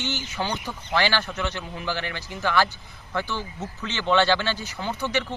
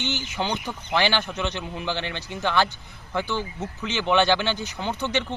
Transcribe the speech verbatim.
সমর্থক হয় না সচরাচর মোহনবাগানের ম্যাচে, কিন্তু আজ হয়তো বুক ফুলিয়ে বলা যাবে না যে সমর্থকদের খুব